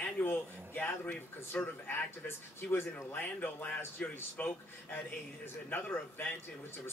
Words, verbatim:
Annual gathering of conservative activists. He was in Orlando last year. He spoke at a another event in which there was